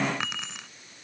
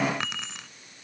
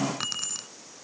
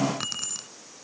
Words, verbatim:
(no speech)